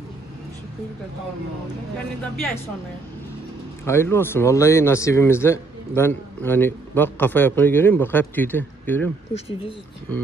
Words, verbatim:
Teşekkür ederim. Beni de bir ay sonra. Hayırlı olsun. Vallahi nasibimizde. Ben hani bak kafa yapmayı görüyor musun? Bak hep tüyde. Görüyor musun? Kuş tüyde.